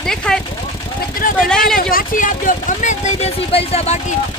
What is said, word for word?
દેખાય મિત્રો તો લઈ લેજો, પાછી આપજો, અમે જ દઈ દેશું પૈસા બાકી.